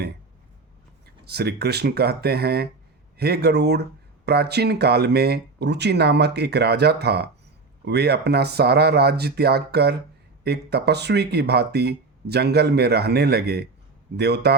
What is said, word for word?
श्री कृष्ण कहते हैं, हे गरुड़, प्राचीन काल में रुचि नामक एक राजा था। वे अपना सारा राज्य त्याग कर एक तपस्वी की भांति जंगल में रहने लगे। देवता